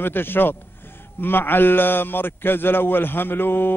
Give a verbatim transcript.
الشوط مع المركز الأول هملو